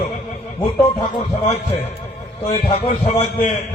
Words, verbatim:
મોટો ઠાકોર સમાજ છે, તો એ ઠાકોર સમાજને